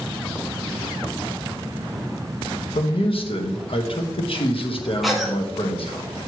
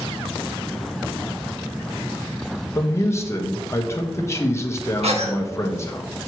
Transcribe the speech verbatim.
From Houston, I took the cheeses down to my friend's house.